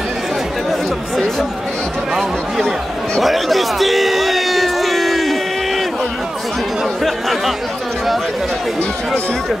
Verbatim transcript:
Ouais, Augustine!